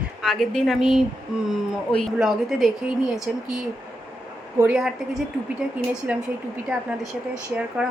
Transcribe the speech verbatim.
আগের দিন আমি ওই ব্লগেতে দেখেই নিয়েছেন কি গড়িয়াহাট থেকে যে টুপিটা কিনেছিলাম সেই টুপিটা আপনাদের সাথে শেয়ার করা